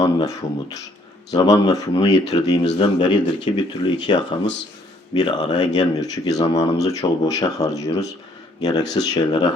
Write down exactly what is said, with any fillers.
zaman mefhumudur. Zaman mefhumunu yitirdiğimizden beridir ki bir türlü iki yakamız bir araya gelmiyor. Çünkü zamanımızı çok boşa harcıyoruz. Gereksiz şeylere